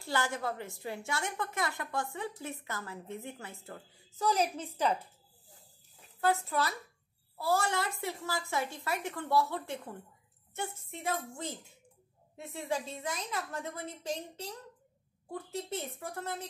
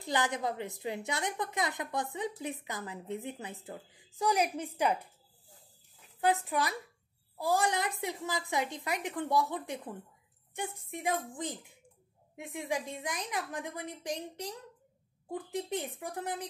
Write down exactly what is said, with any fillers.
লাজবাব restaurant. যাদের পক্ষে আসা possible please come and visit my store. So let me start. First one, all are silk mark certified। দেখুন বহর দেখুন, just see the width, this is the design of Madhubani painting kurti piece। প্রথমে আমি